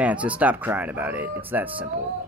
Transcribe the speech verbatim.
Man, so stop crying about it. It's that simple.